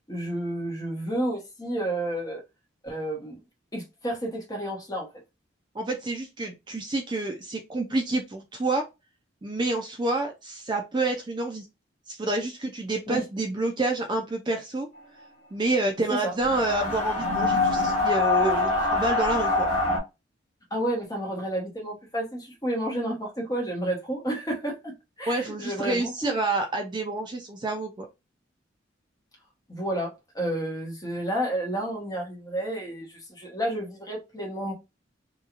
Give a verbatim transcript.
je je veux aussi, heu, hem, ex faire cette expérience-là, en fait. En fait, c'est juste que tu sais que c'est compliqué pour toi, mais en soi, ça peut être une envie. Il faudrait juste que tu dépasses Oui, des blocages un peu perso, mais heu, tu c'est aimerais ça. bien, heu, avoir envie de manger tout ce qui, heu, s'emballe dans la rue, quoi. Ah ouais, mais ça me rendrait la vie tellement plus facile si je pouvais manger n'importe quoi, j'aimerais trop. Ouais, faut juste J'aimerais beaucoup. réussir à à débrancher son cerveau, quoi. Voilà, heu, c'est là là, on y arriverait et je s je là, je vivrais pleinement